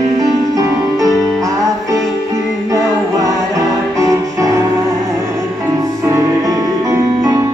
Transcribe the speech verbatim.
(no speech)